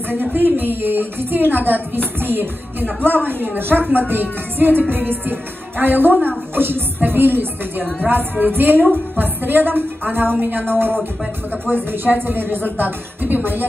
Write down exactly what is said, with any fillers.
Занятыми, детей надо отвезти и на плавание, и на шахматы, и к Свете привезти. А Илона очень стабильный студент. Раз в неделю, по средам, она у меня на уроке, поэтому такой замечательный результат. Любимая, я